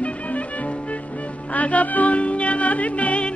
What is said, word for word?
Agapun yang ada